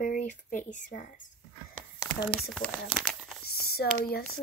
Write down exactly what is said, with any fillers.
Berry face mask from Sephora. So you have to